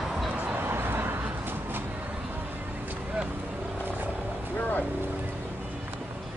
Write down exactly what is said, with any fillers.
You're right.